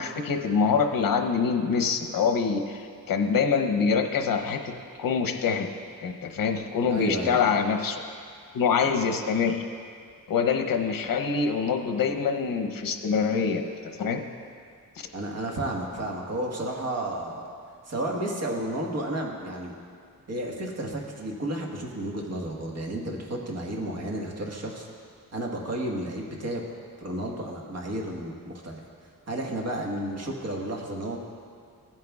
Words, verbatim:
فكره المهاره اللي عند مين ميسي، هو بي كان دايما بيركز على حته كونه مجتهد، انت فاهم، كونه ايوه بيشتغل ايوه. على نفسه، كونه عايز يستمر. هو ده اللي كان مخلي رونالدو دايما في استمراريه، انت فاهم. انا انا فاهمك فاهمك هو بصراحه سواء ميسي او رونالدو انا يعني هي في اختلافات كتير، كل واحد بيشوف من وجهه نظره برضه، يعني انت بتحط معايير معينه لاختيار الشخص. انا بقيم اللعيب بتاعي رونالدو على معايير مختلفه. هل احنا بقى نشك لو اللحظه ان هو